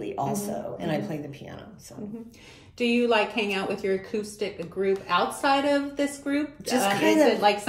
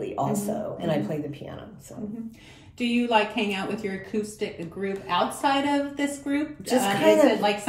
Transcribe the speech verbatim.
also, mm-hmm. and I play the piano. So, mm-hmm. do you like hang out with your acoustic group outside of this group? Just uh, kind of like